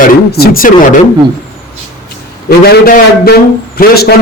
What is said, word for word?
গাড়ি সিক্স এর মডেল। এই গাড়িটাও একদম ফ্রেশ